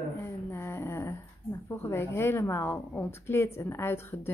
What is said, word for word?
En uh, nou, vorige week helemaal ontklit en uitgedund.